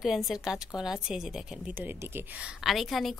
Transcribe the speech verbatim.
সিকোয়েন্সের কাজ করা আছে, এই যে দেখেন ভিতরের দিকে। আর এখানে